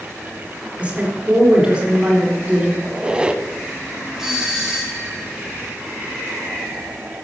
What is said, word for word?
Step forward as a mother to